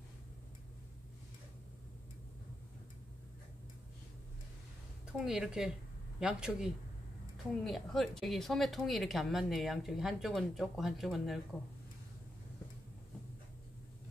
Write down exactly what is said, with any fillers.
통이 이렇게 양쪽이 통이 헐 저기 소매 통이 이렇게 안 맞네요. 양쪽이 한쪽은 좁고 한쪽은 넓고.